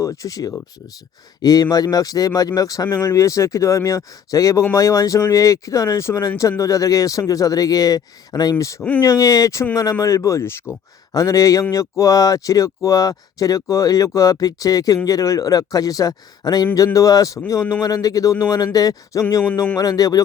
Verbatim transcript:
주시옵소서. 이 마지막 시대의 마지막 사명을 위해서 기도하며 세계복음화의 완성을 위해 기도하는 수많은 전도자들에게, 선교사들에게 하나님 성령의 충만함을 부어주시고 하늘의 영역과 지력과 재력과 인력과 빛의 경제력을 허락하시사 하나님 전도와 성령운동하는데, 기도운동하는데, 성령운동하는데